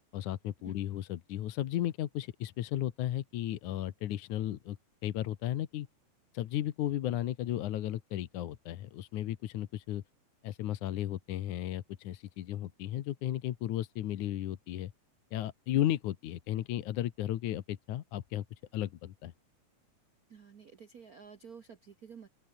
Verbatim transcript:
और साथ में हुँ, पूड़ी हो, सब्ज़ी हो। सब्ज़ी में क्या कुछ स्पेशल होता है कि अ, ट्रेडिशनल अ, कई बार होता है ना कि सब्ज़ी भी को भी बनाने का जो अलग-अलग तरीका होता है, उसमें भी कुछ न कुछ ऐसे मसाले होते हैं या कुछ ऐसी चीज़ें होती हैं जो कहीं न कहीं पूर्वज से मिली हुई होती है या यूनिक होती है। कहीं न कहीं अदर घरों की अपेक्षा आपके यहाँ कुछ अलग बनता है। हाँ, नहीं जैसे अ, जो सब्ज़ी के जो